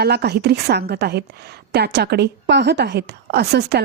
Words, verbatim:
त्याला काहीतरी सांगत आहेत, त्याच्याकडे पाहत आहेत असंच त्याला